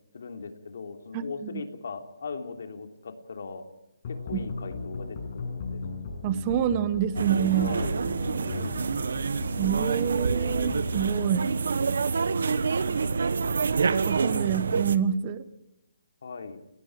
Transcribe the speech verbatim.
するんですけど、その オースリー とか合うモデルを使ったら結構いい回答が出てくるので。あ、そうなんですね。えー、すごい。ちょっと今度やってみます。はい。